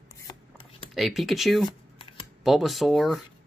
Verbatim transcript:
a Pikachu, Bulbasaur,